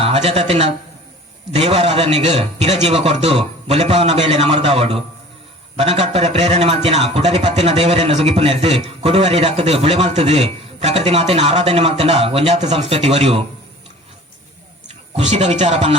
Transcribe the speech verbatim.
ಅಜತಾತಿನ ದೈವಾರಾಧನೆಗೆ ಪಿರ ಜೀವ ಕೊಡ್ದು ಬೊಲೆಪಾವನ ಬೇಲೆ ನಮರ್ದಾವಡು ಬನಕಟ್ಪರ ಪ್ರೇರಣೆ ಮಾತಿನ ಕುಡರಿ ಪತ್ತಿನ ದೇವರನ್ನು ಸುಗಿಪು ನೆರೆದು ಕೊಡುವರಿ ದಕ್ಕದು ಬುಳೆ ಮಲ್ತದು ಪ್ರಕೃತಿ ಮಾತಿನ ಆರಾಧನೆ ಮಾತಿನ ಒಂಜಾತ ಸಂಸ್ಕೃತಿ ವರಿಯು ಖುಷಿದ ವಿಚಾರ ಪನ್ನ